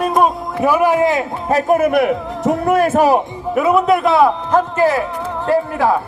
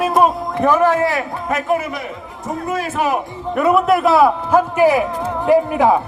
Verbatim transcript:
대한민국 변화의 발걸음을 종로에서 여러분들과 함께 뗍니다.